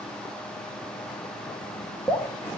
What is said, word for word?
(no speech)